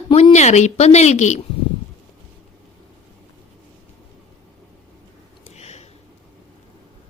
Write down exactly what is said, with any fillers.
മുന്നറിയിപ്പ് നൽകി.